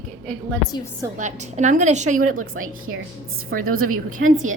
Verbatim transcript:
It, it lets you select, and I'm going to show you what it looks like here. It's for those of you who can see it.